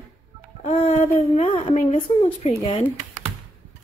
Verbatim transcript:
Uh, other than that, I mean, this one looks pretty good.